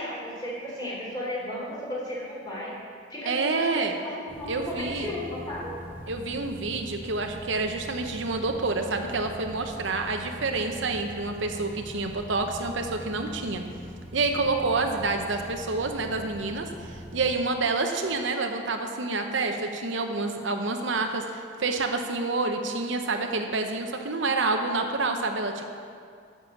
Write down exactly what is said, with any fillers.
Não sei, tipo assim, a pessoa levanta, a pessoa você não vai. Fica É, eu vi. Eu vi um vídeo que eu acho que era justamente de uma doutora, sabe? Que ela foi mostrar a diferença entre uma pessoa que tinha botox e uma pessoa que não tinha. E aí colocou as idades das pessoas, né, das meninas. E aí uma delas tinha, né, levantava assim a testa, tinha algumas, algumas marcas, fechava assim o olho, tinha, sabe, aquele pezinho, só que não era algo natural, sabe? Ela tinha